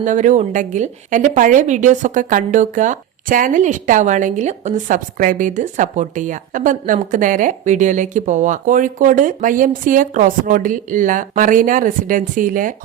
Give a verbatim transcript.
ുന്നവരും ഉണ്ടെങ്കിൽ എന്റെ പഴയ വീഡിയോസ് ഒക്കെ കണ്ടുവെക്കുക. ചാനൽ ഇഷ്ടമാണെങ്കിൽ ഒന്ന് സബ്സ്ക്രൈബ് ചെയ്ത് സപ്പോർട്ട് ചെയ്യുക. അപ്പൊ നമുക്ക് നേരെ വീഡിയോയിലേക്ക് പോവാം. Kozhikode Y M C A cross റോഡിൽ ഉള്ള മറീന റെസിഡൻസിയിലെ